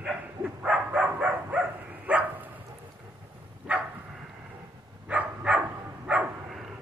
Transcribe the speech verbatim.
(no speech)